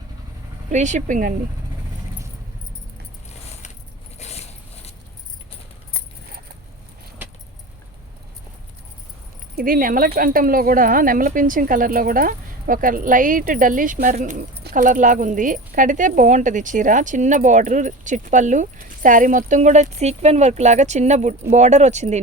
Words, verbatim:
Free shipping అండి. ఇది నెమల కంఠంలో కూడా నెమల పింఛింగ్ కలర్లో కూడా ఒక లైట్ డల్లిష్ మెరూన్ కలర్ లాగా ఉంది. కడితే బాగుంటుంది చీర. చిన్న బార్డరు, చిట్పళ్ళు, శారీ మొత్తం కూడా సీక్వెన్ వర్క్ లాగా చిన్న బార్డర్ వచ్చింది.